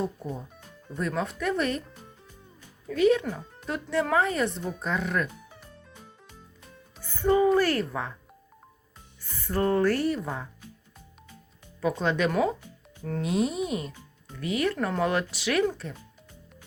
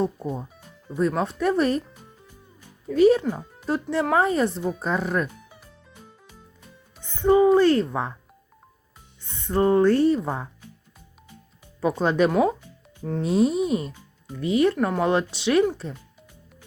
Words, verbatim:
Око. Вимовте ви. Вірно, тут немає звука Р. Слива. Слива. Покладемо? Ні. Вірно, молодчинки.